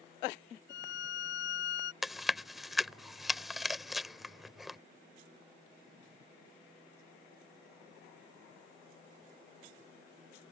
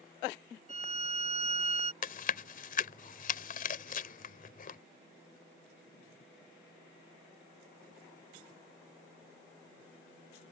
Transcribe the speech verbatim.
(no speech)